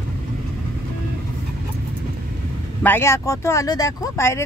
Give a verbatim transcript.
বাইরে কত আলো দেখো, বাইরে